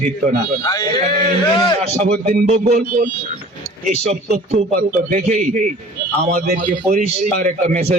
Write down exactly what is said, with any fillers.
দিত না। আশাবুদ্দিন বকুল এইসব তথ্য উপাত্ত দেখেই আমাদেরকে পরিষ্কার একটা মেসেজ